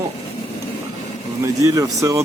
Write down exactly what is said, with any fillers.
В неділю все одно.